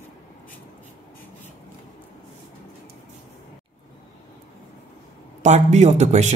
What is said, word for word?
Part B of the question.